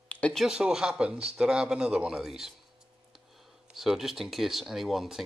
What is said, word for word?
It just so happens that I have another one of these. So just in case anyone thinks